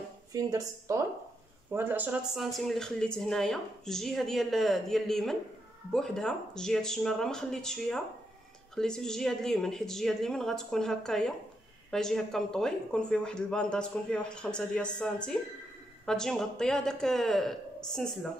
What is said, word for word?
فين درت الطول، وهاد العشرة سنتيم اللي خليت هنايا في الجهه ديال ديال اليمين بوحدها، الجهه الشمال راه ما خليتش فيها، خليتي في الجهه اليمين حيت الجهه اليمين غتكون هكايا، غيجي هكا مطوي، يكون فيه واحد الباندا تكون فيها واحد الخمسة ديال السنتيم، غتجي مغطيه داك السنسله.